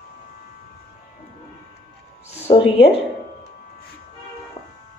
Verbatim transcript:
So here